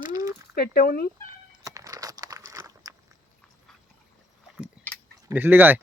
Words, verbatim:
पेटवणी दिसली काय?